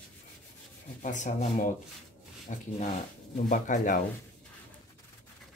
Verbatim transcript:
Vou passar na moto, aqui na, no bacalhau.